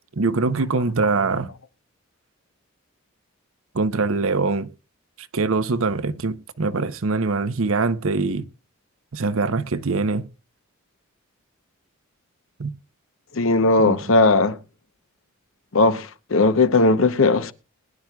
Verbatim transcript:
Yo creo que contra, contra el león. Es que el oso también es que me parece un animal gigante y esas garras que tiene. Sí, no, o sea, uf, yo creo que también prefiero.